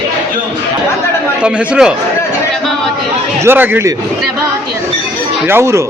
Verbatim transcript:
ತಮ್ಮ ಹೆಸರು ಜೋರಾಗಿ ಹೇಳಿ. ಯಾವ ಊರು?